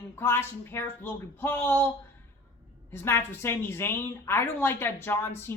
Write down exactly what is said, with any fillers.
Clash in Paris with Logan Paul. His match with Sami Zayn. I don't like that John Cena